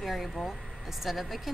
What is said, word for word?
variable instead of a